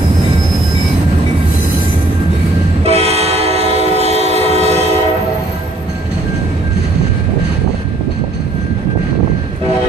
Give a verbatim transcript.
(no speech)